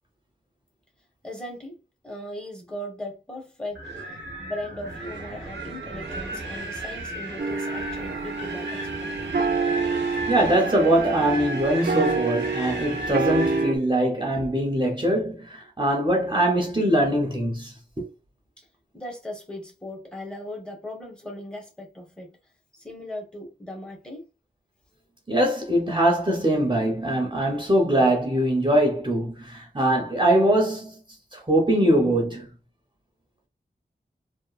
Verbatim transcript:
Isn't he? Uh, he's got that perfect blend of humor and intelligence, and the science in it is actually pretty well explored. Yeah, that's what I'm enjoying so far, and it doesn't feel like I'm being lectured, and but I'm still learning things. That's the sweet spot. I love the problem solving aspect of it, similar to the Mate. Yes, it has the same vibe. I'm, I'm so glad you enjoy it too, and I was hoping you would.